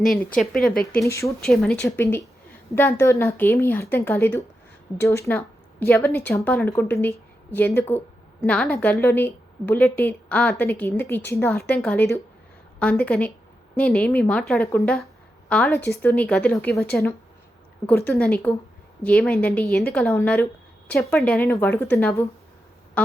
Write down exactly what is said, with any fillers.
నేను చెప్పిన వ్యక్తిని షూట్ చేయమని చెప్పింది. దాంతో నాకేమీ అర్థం కాలేదు. జోష్న ఎవరిని చంపాలనుకుంటుంది, ఎందుకు నాన్న గన్లోని బుల్లెట్ని ఆ అతనికి ఎందుకు ఇచ్చిందో అర్థం కాలేదు. అందుకని నేనేమీ మాట్లాడకుండా ఆలోచిస్తూ నీ గదిలోకి వచ్చాను. గుర్తుందా నీకు? ఏమైందండి, ఎందుకు అలా ఉన్నారు చెప్పండి అని నువ్వు అడుగుతున్నావు.